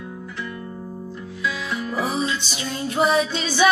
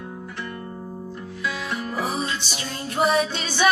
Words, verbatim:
Oh, it's strange what desire